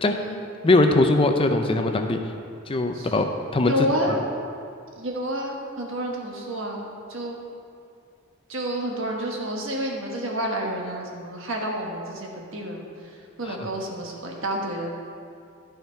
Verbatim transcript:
这样没有人投诉过这个东西，他们当地就呃他们自有啊，有啊，很多人投诉啊，就就很多人就说是因为你们这些外来人啊，什么害到我们这些本地人不能够什么什么一大堆的。